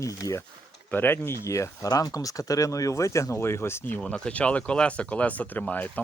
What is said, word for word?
задній є, передній є. Ранком з Катериною витягнули його снігу, накачали колеса, колеса тримають.